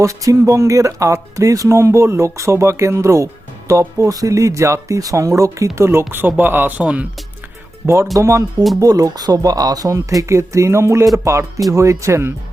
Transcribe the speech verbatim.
পশ্চিমবঙ্গের আটত্রিশ নম্বর লোকসভা কেন্দ্র তপশিলি জাতি সংরক্ষিত লোকসভা আসন বর্ধমান পূর্ব লোকসভা আসন থেকে তৃণমূলের প্রার্থী হয়েছেন